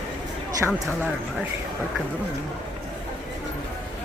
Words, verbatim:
Çantalar var. Bakalım.